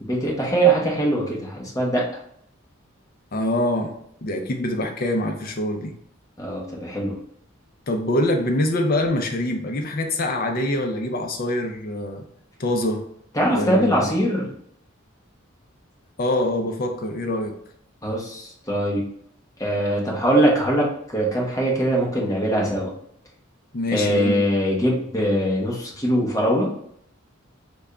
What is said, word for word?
بتبقى حاجة حاجة حلوة كده اسمها الدقة. اه دي اكيد بتبقى حكايه مع الفشار دي. اه بتبقى حلوة. طب بقول لك، بالنسبه بقى للمشاريب، اجيب حاجات ساقعه عاديه ولا اجيب عصاير آه، طازه؟ تعرف تعمل ولا عصير؟ اه اه بفكر، ايه رايك؟ بص طيب. آه طب هقول لك هقول لك كام حاجة كده ممكن نعملها سوا. ماشي قول لي. آه جيب آه، نص كيلو فراولة.